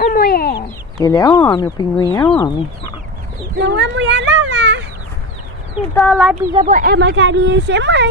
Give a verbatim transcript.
Ô, mulher. Ele é homem, o pinguim é homem. Não é mulher não, né? Então lá precisa é uma carinha de ser mãe.